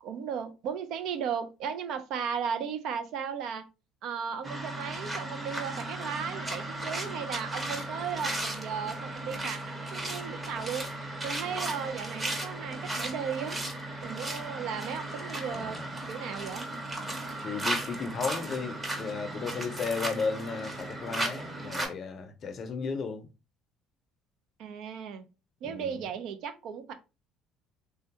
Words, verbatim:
Cũng được, bốn giờ sáng đi được. Ờ, nhưng mà phà là đi phà sao, là ờ, ông đi xe máy xong ông đi qua phà Cát Lái chạy xuống dưới, hay là ông đi tới uh, Cần Giờ xong ông đi phà xuống Vũng Tàu luôn. Tôi thấy uh, dạo này nó có hai cách để đi á. Mình có là mấy ông tính bây giờ kiểu nào vậy? Thì đi, đi truyền thống đi, tụi tôi sẽ đi xe qua bên phà Cát Lái rồi uh, chạy xe xuống dưới luôn. À, nếu đi Ừ. vậy thì chắc cũng phải